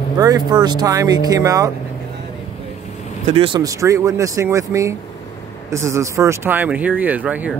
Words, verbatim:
Very first time he came out to do some street witnessing with me. This is his first time, and here he is right here.